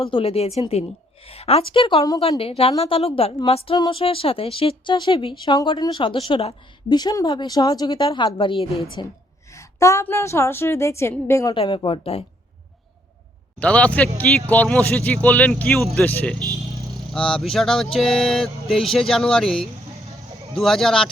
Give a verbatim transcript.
তুলে দিয়েছেন তিনি। আজকের কর্মকাণ্ডে রানা তালুকদার মাস্টারমশাইয়ের সাথে স্বেচ্ছাসেবী সংগঠনের সদস্যরা ভীষণভাবে সহযোগিতার হাত বাড়িয়ে দিয়েছেন। তা আপনারা সরাসরি দেখছেন বেঙ্গল টাইমের পর্দায়। দাদা, আজকে কি কর্মসূচি করলেন, কি উদ্দেশ্যে? বিষয়টা হচ্ছে তেইশে জানুয়ারি দু হাজার